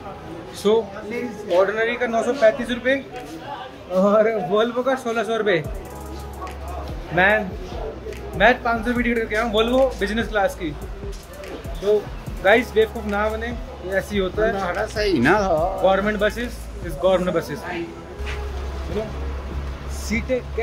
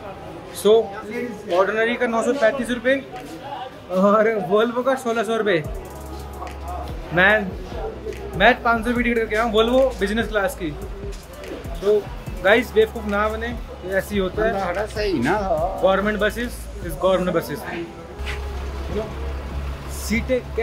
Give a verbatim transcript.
सो ordinary का नौ सौ पैंतीस रुपये और वोल्वो का सोलह सौ रुपये। मैन मैं पाँच सौ रुपये टिकट करके आया हूँ वोल्वो बिजनेस क्लास की। तो गाइस बेवकूफ़ ना बने, तो ऐसे ही होता है। सही ना, government buses is government buses. सीटें